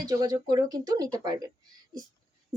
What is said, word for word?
যোগাযোগ করেও কিন্তু নিতে পারবেন।